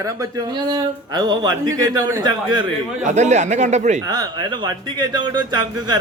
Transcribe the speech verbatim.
അത് വണ്ടി കയറ്റാൻ വേണ്ടി ചങ്ക് കയറി. അതല്ലേ അന്നെ കണ്ടപ്പോഴേ വണ്ടി കയറ്റാൻ വേണ്ടി ചങ്ക്